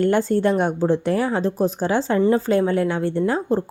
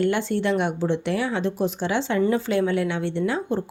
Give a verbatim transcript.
ಎಲ್ಲ ಸೀದಂಗೆ ಆಗಿಬಿಡುತ್ತೆ. ಅದಕ್ಕೋಸ್ಕರ ಸಣ್ಣ ಫ್ಲೇಮಲ್ಲೇ ನಾವು ಇದನ್ನು ಹುರ್ಕೊ